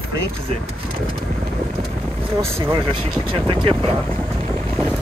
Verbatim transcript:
frente, Zé. Nossa senhora, já achei que tinha até quebrado.